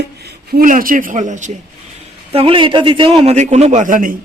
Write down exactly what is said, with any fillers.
ফুল আছে, ফল আছে, তাহলে এটা দিতেও আমাদের কোনো বাধা নেই।